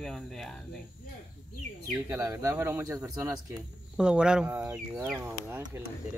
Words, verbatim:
Sí, que la verdad fueron muchas personas que colaboraron, uh, ayudaron a Ángel anterior.